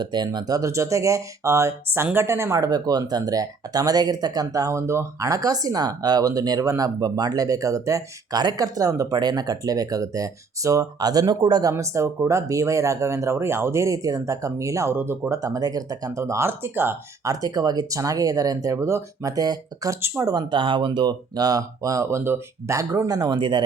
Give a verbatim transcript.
ಎನ್ನುವಂಥ ಅದ್ರ ಜೊತೆಗೆ ಸಂಘಟನೆ ಮಾಡಬೇಕು ಅಂತಂದರೆ ತಮ್ಮದೇ ಆಗಿರ್ತಕ್ಕಂತಹ ಒಂದು ಹಣಕಾಸಿನ ಒಂದು ನೆರವನ್ನು ಮಾಡಲೇಬೇಕಾಗುತ್ತೆ, ಕಾರ್ಯಕರ್ತರ ಒಂದು ಪಡೆಯನ್ನು ಕಟ್ಟಲೇಬೇಕಾಗುತ್ತೆ. ಸೊ ಅದನ್ನು ಕೂಡ ಗಮನಿಸಿದಾಗ ಕೂಡ ಬಿ ವೈ ರಾಘವೇಂದ್ರ ಅವರು ಯಾವುದೇ ರೀತಿಯಾದಂಥ ಕಮ್ಮಿ ಇಲ್ಲ, ಅವರದ್ದು ಕೂಡ ತಮ್ಮದೇ ಆಗಿರ್ತಕ್ಕಂಥ ಒಂದು ಆರ್ಥಿಕ ಆರ್ಥಿಕವಾಗಿ ಚೆನ್ನಾಗೇ ಇದ್ದಾರೆ ಅಂತ ಹೇಳ್ಬೋದು. ಮತ್ತು ಖರ್ಚು ಮಾಡುವಂತಹ ಒಂದು ಒಂದು ಬ್ಯಾಕ್ಗ್ರೌಂಡನ್ನು ಹೊಂದಿದ್ದಾರೆ